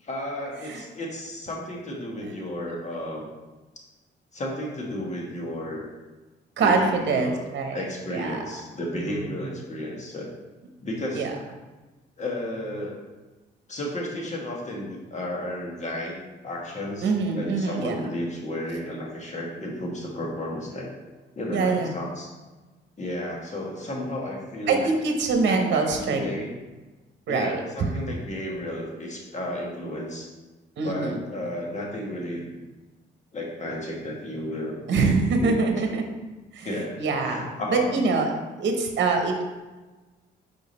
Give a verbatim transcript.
Uh, it's it's something to do with your um, something to do with your your Confidence, uh, right? Yeah. experience, the behavioral experience, uh, because Yeah. uh, superstition often are, are guide actions. Mm-hmm, When mm-hmm, someone yeah. believes wearing a lucky shirt improves the performance, like you know, Yeah, like yeah. stocks. Yeah, so somehow I feel I think it's a mental strength, something. Yeah, right? something like behavioral is uh, influence, but Mm-mm. uh, nothing really like magic that you will you will achieve. Yeah. Yeah, but Uh, you know, it's uh, it